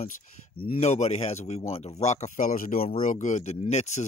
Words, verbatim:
Nobody has what we want. The Rockefellers are doing real good. The Nitzes